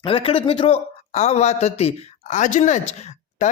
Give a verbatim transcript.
હવે ખેડૂત મિત્રો, આ વાત હતી આજના જ